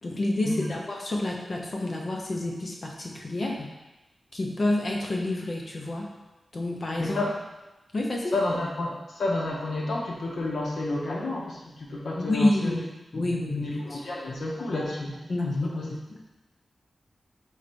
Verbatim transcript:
Donc l'idée, c'est d'avoir sur la plateforme, d'avoir ces épices particulières qui peuvent être livrées, tu vois. Donc par Et exemple, ça, oui, vas-y. ça, dans un, pre- ça, dans un premier temps, tu peux que le lancer localement, parce que tu peux pas te lancer Oui, au oui, oui, oui, niveau bien sûr. mondial d'un seul coup là-dessus. Non, C'est pas non. possible.